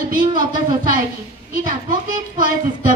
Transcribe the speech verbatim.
well-being of the society. It advocates for a system